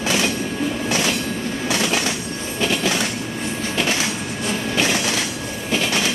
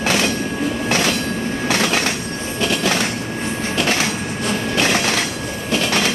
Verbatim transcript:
(no speech)